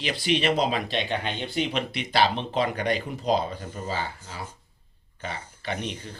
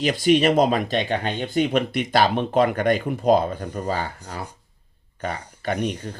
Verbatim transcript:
เอฟซียังบ่มั่นใจก็ให้เอฟซีเพิ่นติดตามเมืองก่อนก็ได้คุณพ่อว่าซั่นเพิ่นว่าเอาก็ก็นี่คือ